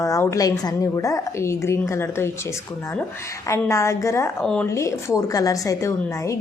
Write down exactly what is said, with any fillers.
Outlines అన్నీ కూడా ఈ గ్రీన్ కలర్తో ఇచ్చేసుకున్నాను. అండ్ నా దగ్గర ఓన్లీ ఫోర్ కలర్స్ అయితే ఉన్నాయి.